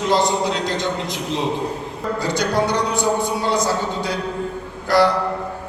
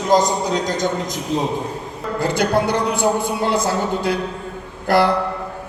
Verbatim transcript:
असेल तर त्याच्याकडून शिकलो होतो. घरचे पंधरा दिवसापासून मला सांगत होते का